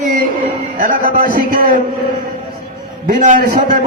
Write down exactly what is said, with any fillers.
এলাকাবাসীকে বিনয়ের সাথে